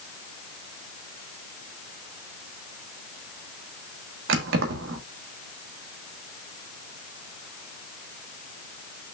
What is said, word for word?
(no speech)